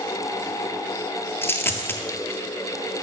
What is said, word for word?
(no speech)